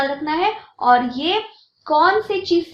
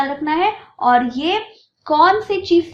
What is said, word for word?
रखना है। और ये कौन सी चीज